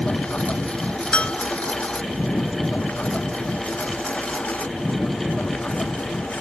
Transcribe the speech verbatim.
(no speech)